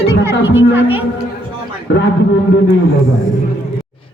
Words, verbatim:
রাজবন্ধু নিয়ে